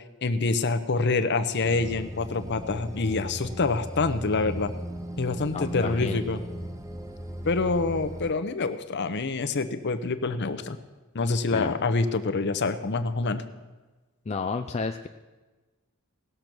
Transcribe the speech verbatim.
empieza a correr hacia ella en cuatro patas y asusta bastante, la verdad. Es bastante Hombre, a mí, terrorífico. Pero, pero a mí me gusta, a mí ese tipo de películas me gustan. No sé si la has visto, pero ya sabes cómo es más o menos. no, sabes